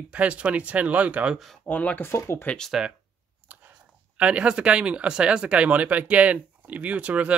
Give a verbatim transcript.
P E S twenty ten logo on like a football pitch there. And it has the gaming, I say, it has the game on it, but again, if you were to reverse